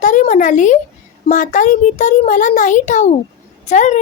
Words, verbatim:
तरी म्हणाली, म्हातारी बितारी मला नाही ठाऊक, चल रे